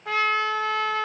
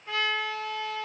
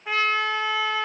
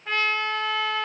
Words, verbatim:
(no speech)